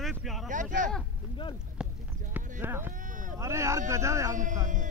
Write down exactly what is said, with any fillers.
अरे यार गजब है यार।